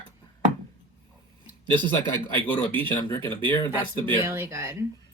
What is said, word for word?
This is like I, I go to a beach and I'm drinking a beer. That's, That's the beer. Really good.